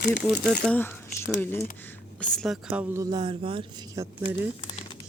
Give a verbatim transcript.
Ve burada da şöyle ıslak havlular var. Fiyatları